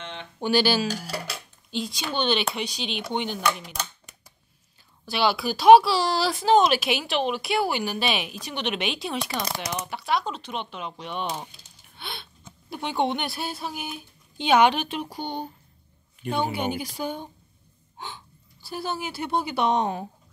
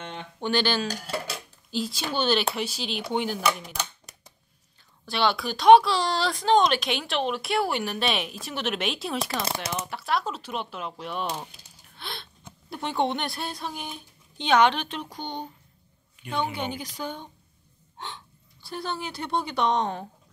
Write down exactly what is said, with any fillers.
오늘은 이 친구들의 결실이 보이는 날입니다. 제가 그 터그 스노우를 개인적으로 키우고 있는데 이 친구들을 메이팅을 시켜놨어요. 딱 짝으로 들어왔더라고요. 근데 보니까 오늘 세상에 이 알을 뚫고 나온 게 아니겠어요? 세상에 대박이다.